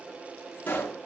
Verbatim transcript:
(no speech)